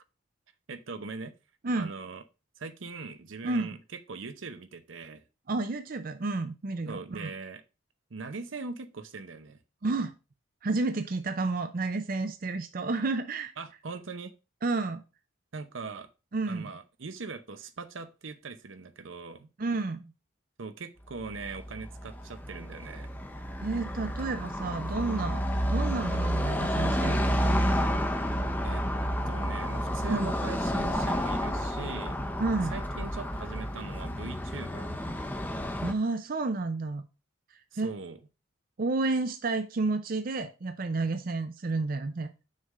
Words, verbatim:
えっと、ごめんね。あうん。の、最近自うん。分結構 YouTube 見てて、あ、YouTube。うん。見るよ。そう、うん。で、投げ銭を結構してんだよね。うん。初めて聞いたかも。投げ銭してる人。あ、本当にうん。なんか、あの、うん。まあ、YouTube だとスパチャって言ったりするんだけど、うん。そう、結構ね、お金使っちゃってるんだよね。えー、例えばさ、どんな、どんなのえっとね、まあ、普通の配信者もいるし、うん。最近ちょっと始めたのは VTuber。ああ、そうなんだ。え、そう。応援したい気持ちで、やっぱり投げ銭するんだよね。